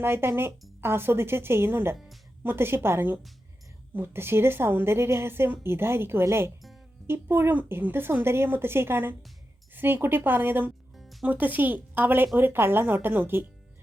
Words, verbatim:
നന്നായി തന്നെ ആസ്വദിച്ച് ചെയ്യുന്നുണ്ട്. മുത്തശ്ശി പറഞ്ഞു. മുത്തശ്ശിയുടെ സൗന്ദര്യ രഹസ്യം ഇതായിരിക്കും അല്ലേ? ഇപ്പോഴും എന്ത് സുന്ദരിയെ മുത്തശ്ശി കാണാൻ. ശ്രീകുട്ടി പറഞ്ഞതും മുത്തശ്ശി അവളെ ഒരു കള്ള നോട്ടം നോക്കി.